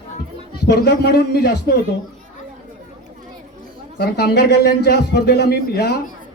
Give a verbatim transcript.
स्पर्धक म्हणून मी जास्त होतो, कारण कामगार कल्याणच्या स्पर्धेला मी या